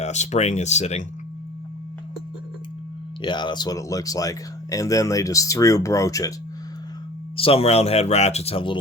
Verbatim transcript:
uh, spring is sitting. Yeah, that's what it looks like. And then they just through broach it. Some round head ratchets have little